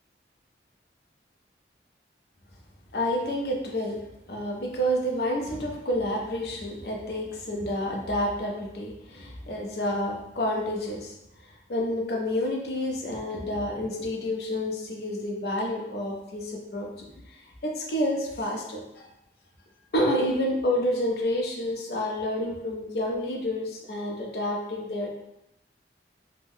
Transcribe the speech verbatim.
I think it will, uh, because the mindset of collaboration, ethics, and uh, adaptability is uh, contagious. When communities and uh, institutions sees the value of this approach, it scales faster. Even older generations are learning from young leaders and adapting their